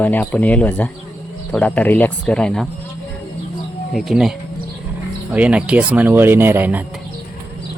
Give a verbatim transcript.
आणि आपण येलो जा थोडा आता रिलॅक्स कराय ना हे की नाही ये ना केस मन वळी नाही राहणार